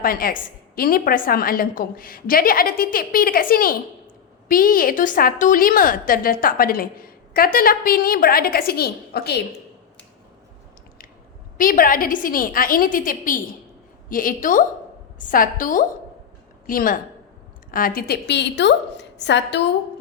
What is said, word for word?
lapan X. Ini persamaan lengkung. Jadi ada titik P dekat sini. P iaitu satu lima terletak pada ni. Katalah P ni berada kat sini. Okey. P berada di sini. Ah, ini titik P. Iaitu satu lima. Ah, titik P itu satu